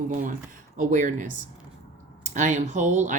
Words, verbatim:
Move on. Awareness. I am whole. I